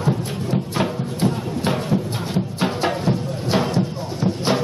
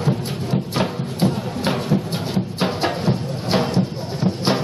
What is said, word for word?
(no speech)